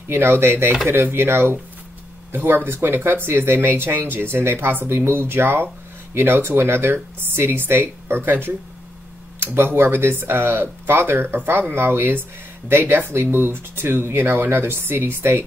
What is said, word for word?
You know, they, they could have, you know, whoever this Queen of Cups is, they made changes and they possibly moved y'all, you know, to another city, state, or country. But whoever this uh, father or father-in-law is, they definitely moved to, you know, another city, state,